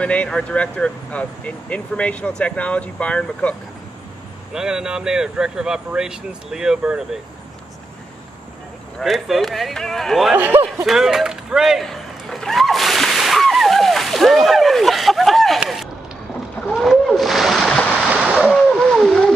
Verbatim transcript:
nominate our Director of, of in, Informational Technology, Byron McCook. And I'm going to nominate our Director of Operations, Leo Bernabé. Right. Okay, folks. Ready? One, two, three.